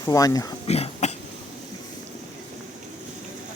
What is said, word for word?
Фотографування.